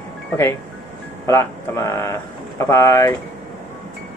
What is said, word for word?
OK， 好啦，咁啊，拜拜。